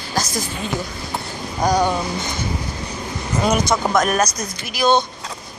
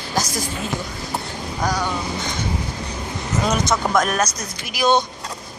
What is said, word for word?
lastest video. Um, I'm gonna talk about the lastest video.